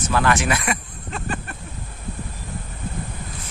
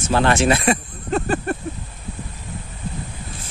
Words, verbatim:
Manasin na.